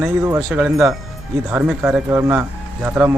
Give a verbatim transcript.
ಹದಿನೈದು ವರ್ಷಗಳಿಂದ ಈ ಧಾರ್ಮಿಕ ಕಾರ್ಯಕ್ರಮನ ಜಾತ್ರಾ